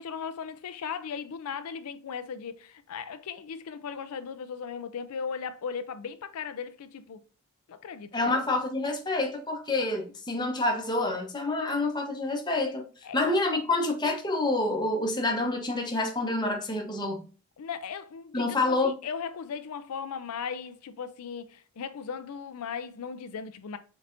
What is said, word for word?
no relacionamento fechado, e aí do nada ele vem com essa de ah, quem disse que não pode gostar de duas pessoas ao mesmo tempo, e eu olhei, olhei pra, bem pra cara dele e fiquei tipo, não acredito. É uma falta de respeito, porque se não te avisou antes, é uma, é uma falta de respeito. É. Mas, menina, me conte, o que é que o, o, o cidadão do Tinder te respondeu na hora que você recusou? Não, eu, não falou? Assim, eu recusei de uma forma mais, tipo assim, recusando, mas não dizendo, tipo, na